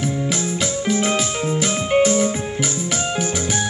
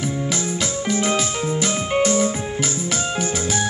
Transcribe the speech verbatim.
(no speech)